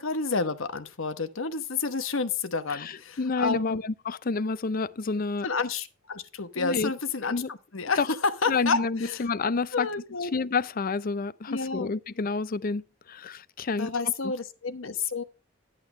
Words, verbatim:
grade selber beantwortet, ne? Das ist ja das Schönste daran. Nein, aber Ähm man braucht dann immer so 'ne so So 'n 'ne Ansch Anstupf, ja, so ne, 'n bisschen anstupsen, ja. doch, nein, wenn das jemand anders sagt, das ist viel besser. Also, da hast du Ja. irgendwie genau so den Kern Aber weißt du, getroffen. das Leben ist so